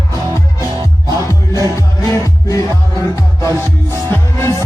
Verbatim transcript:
А böyle garip bir arkadaş isterim.